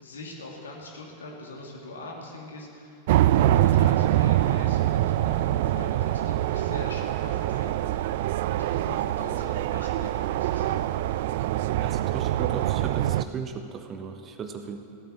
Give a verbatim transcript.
Sicht auf ganz Stuttgart, besonders wenn du abends hingehst. Ich habe jetzt einen Screenshot davon gemacht. Ich werde es auf jeden Fall.